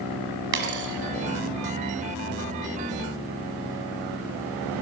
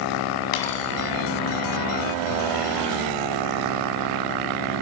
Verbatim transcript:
(no speech)